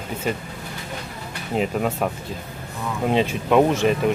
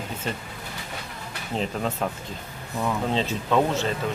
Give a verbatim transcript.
пятьдесят... Не, это насадки. А, у меня чуть поуже, это